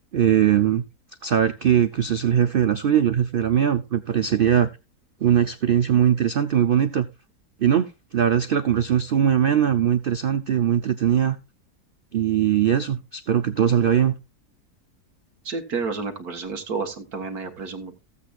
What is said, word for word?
Eh, Saber que, que usted es el jefe de la suya y yo el jefe de la mía, me parecería una experiencia muy interesante, muy bonita. Y no, la verdad es que la conversación estuvo muy amena, muy interesante, muy entretenida y eso, espero que todo salga bien. Sí, tiene razón, la conversación estuvo bastante buena y aprecio mu-